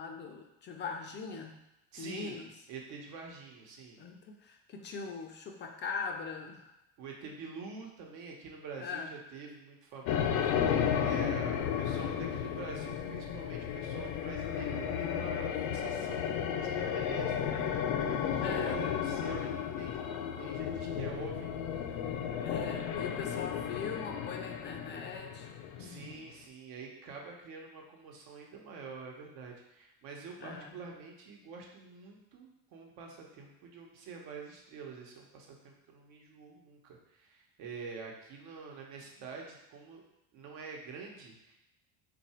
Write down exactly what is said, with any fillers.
de Varginha? Sim, E T de Varginha, sim. Que tinha o chupa-cabra. O E T Bilu também aqui no Brasil é. já teve, muito famoso. É, o pessoal daqui do Brasil, principalmente o pessoal do brasileiro, tem uma fixação com extraterrestre. É. No céu, tem gente que é óbvio. É, e o pessoal filma, põe na internet. Sim, sim, aí acaba criando uma comoção ainda maior, é verdade. Mas eu particularmente gosto muito como passatempo de observar as estrelas. Esse é um passatempo que eu não me enjoo nunca. É, aqui na, na minha cidade, como não é grande,